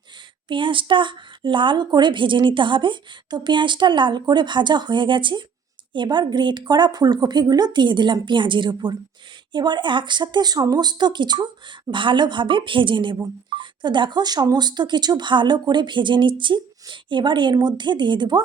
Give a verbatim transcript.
পেঁয়াজটা লাল করে ভেজে নিতে হবে। তো পেঁয়াজটা লাল করে ভাজা হয়ে গেছে। এবার গ্রেট করা ফুলকপিগুলো দিয়ে দিলাম পেঁয়াজের ওপর। এবার একসাথে সমস্ত কিছু ভালোভাবে ভেজে নেব। তো দেখো সমস্ত কিছু ভালো করে ভেজে নিচ্ছি। এবার এর মধ্যে দিয়ে দেবো